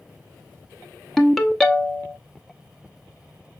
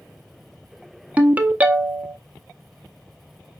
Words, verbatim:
(no speech)